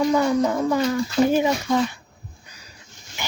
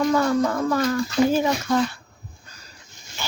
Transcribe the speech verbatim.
Mama, mama, niliraka.